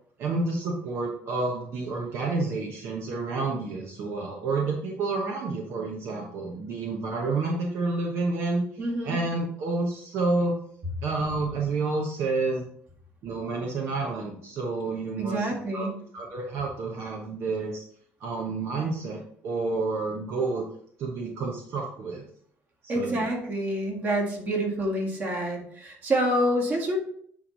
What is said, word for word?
and the support of the organizations around you as well, or the people around you, for example, the environment that you're living in. Mm-hmm. And also, um, as we all says, no man is an island, so you must help Exactly. each other out to have this um mindset or goal to be construct with. So yeah. Exactly. That's beautifully said. So, since we're